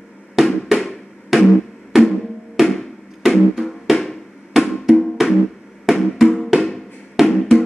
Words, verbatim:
(no speech)